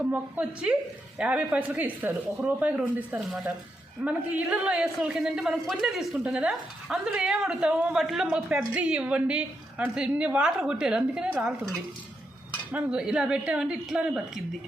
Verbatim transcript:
మొక్క వచ్చి యాభై పైసలకే ఇస్తారు, ఒక రూపాయికి రెండు ఇస్తారు అనమాట. మనకి ఇళ్ళల్లో వేసుకోవాలి ఏంటంటే మనం కొన్నే తీసుకుంటాం కదా, అందులో ఏమడుగుతాము వాటిలో మాకు పెద్ద ఇవ్వండి అంటే ఇన్ని వాటర్ కొట్టారు అందుకనే రాలుతుంది. మనకు ఇలా పెట్టామంటే ఇట్లానే బతికిద్ది.